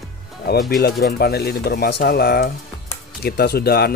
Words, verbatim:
Apabila ground panel ini bermasalah, kita sudah